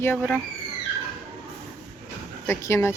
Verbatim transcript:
євро. Такі на